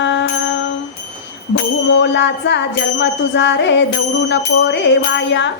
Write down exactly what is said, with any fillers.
बहुमोलाचा जन्म तुझा रे, दौडू नको रे वाया.